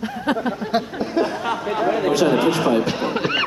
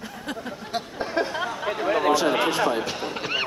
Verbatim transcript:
Get ready. I wish I had a fish pipe.